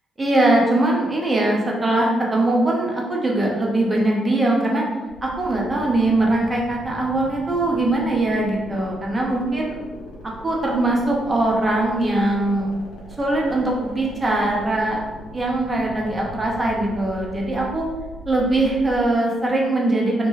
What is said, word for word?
Iya, cuman ini ya, setelah ketemu pun aku juga lebih banyak diam, karena aku nggak tahu nih merangkai kata awalnya tuh gimana ya, gitu. Karena mungkin aku termasuk orang yang sulit untuk bicara yang kayak lagi aku rasain gitu. Jadi aku lebih ke sering menjadi pen